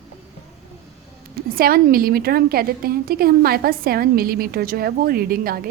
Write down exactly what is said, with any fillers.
Seven millimetre हम कह देते हैं, ठीक है। हमारे पास सेवन मिलीमीटर जो है वो रीडिंग आ गई।